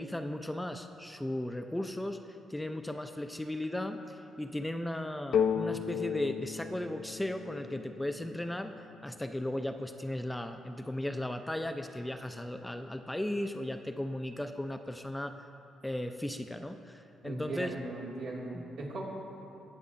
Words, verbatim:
utilizan mucho más sus recursos, tienen mucha más flexibilidad y tienen una, una especie de, de saco de boxeo con el que te puedes entrenar hasta que luego ya pues tienes la, entre comillas, la batalla, que es que viajas al, al, al país o ya te comunicas con una persona eh, física, ¿no? Entonces... Bien, bien. Es como...